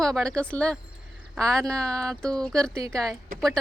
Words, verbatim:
बाळ कसलं आणि तू करते काय पट